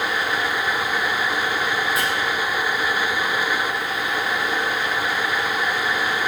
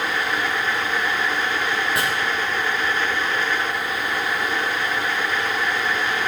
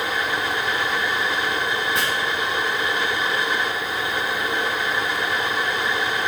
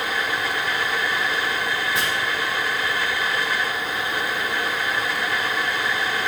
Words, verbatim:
(no speech)